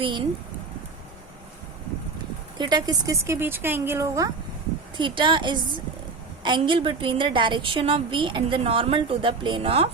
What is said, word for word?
इन theta किस किस के बीच का एंगल होगा? Theta is angle between the direction of B and the normal to the plane of